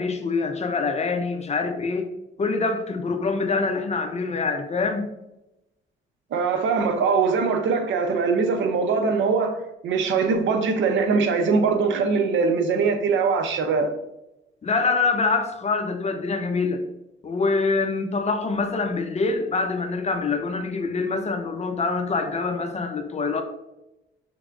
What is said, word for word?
نشوي، هنشغل اغاني، مش عارف ايه، كل ده في البروجرام بتاعنا اللي احنا عاملينه، يعني فاهم. آه، فاهمك. اه وزي ما قلت لك هتبقى الميزه في الموضوع ده ان هو مش هيضيف بادجت، لان احنا مش عايزين برضو نخلي الميزانيه تقيله قوي على الشباب. لا لا لا لا، بالعكس خالص، ده تبقى الدنيا جميله. ونطلعهم مثلا بالليل بعد ما نرجع من اللاجونه، نيجي بالليل مثلا نقول لهم تعالوا نطلع الجبل مثلا للطويلات.